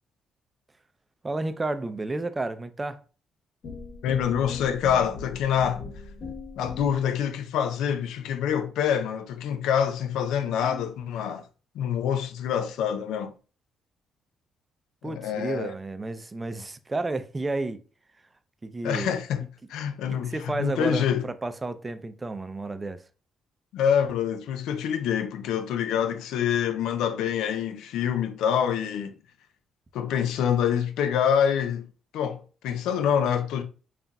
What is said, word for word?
Fala, Ricardo, beleza, cara? Como é que tá? Bem, Pedro, eu sei, cara, tô aqui na, na dúvida aqui do que fazer, bicho. Quebrei o pé, mano. Eu tô aqui em casa sem fazer nada, numa, num osso desgraçado, meu. Putz, grila, É, é, mas, mas, cara, e aí? O que, que, que, é, que, que não, você faz não tem agora pra jeito. passar o tempo, então, mano, uma hora dessa? É, brother, por isso que eu te liguei, porque eu tô ligado que você manda bem aí em filme e tal, e tô pensando aí de pegar e. Bom, pensando não, né? Eu tô